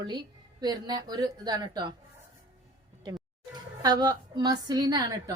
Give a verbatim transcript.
വരുന്ന ഒരു ഇതാണ് കേട്ടോ. അപ്പൊ മസ്ലിനാണ് കേട്ടോ.